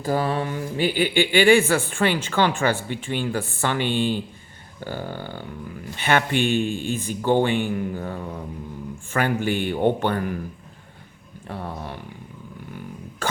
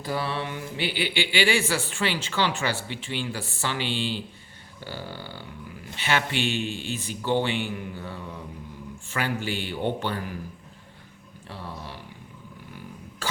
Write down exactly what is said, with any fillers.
Um, it, it, it is a strange contrast between the sunny, um, happy, easygoing, um, friendly, open, um,